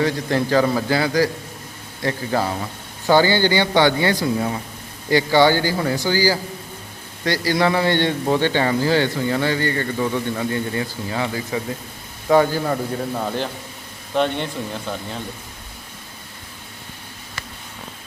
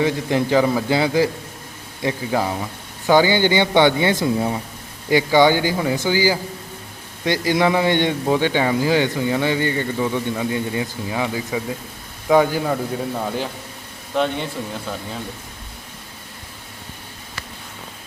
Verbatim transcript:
ਵਿੱਚ ਤਿੰਨ ਚਾਰ ਮੱਝਾਂ ਤੇ ਇੱਕ ਗਾਂ ਵਾ। ਸਾਰੀਆਂ ਜਿਹੜੀਆਂ ਤਾਜ਼ੀਆਂ ਹੀ ਸੂਈਆਂ ਵਾ। ਇੱਕ ਆ ਜਿਹੜੀ ਹੁਣੇ ਸੂਈ ਆ ਤੇ ਇਹਨਾਂ ਨਾਲ ਵੀ ਜੇ ਬਹੁਤੇ ਟਾਈਮ ਨਹੀਂ ਹੋਏ ਸੂਈਆਂ ਨੇ ਵੀ ਇੱਕ ਇੱਕ ਦੋ ਦੋ ਦਿਨਾਂ ਦੀਆਂ ਜਿਹੜੀਆਂ ਸੂਈਆਂ ਦੇਖ ਸਕਦੇ। ਤਾਜ਼ੇ ਨਾੜੂ ਜਿਹੜੇ ਨਾਲ ਆ ਤਾਜ਼ੀਆਂ ਹੀ ਸੂਈਆਂ ਸਾਰੀਆਂ ਦੇ।